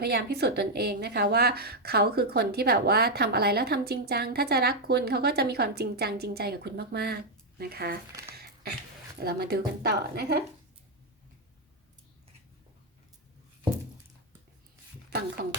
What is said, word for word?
พยายามพิสูจน์ตนเองนะคะว่าเขาคือคนที่แบบว่าทำอะไรแล้วทำจริงจังถ้าจะรักคุณเขาก็จะมีความจริงจังจริงใจกับคุณมากๆนะคะอ่ะเรามาดูกันต่อนะคะฝั่งของ